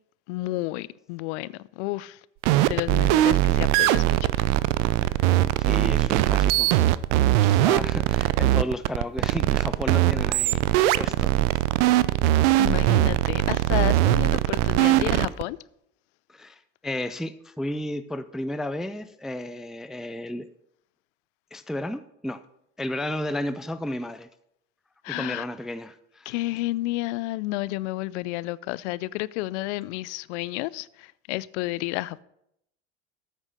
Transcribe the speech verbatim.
Muy bueno. Uf, de los mejores que se ha podido escuchar. Sí, es un clásico. Ah, en todos los karaoke de Japón lo tienen ahí puesto. Imagínate, ¿hasta has tenido oportunidad de ir a Japón? Eh, sí, fui por primera vez eh, el... ¿este verano? No, el verano del año pasado con mi madre y con mi hermana pequeña. Qué genial. No, yo me volvería loca. O sea, yo creo que uno de mis sueños es poder ir a Japón.